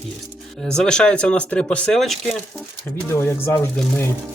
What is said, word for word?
Є. Залишається у нас три посилочки. Відео, як завжди, ми